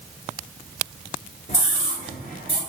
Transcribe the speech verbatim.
(no speech)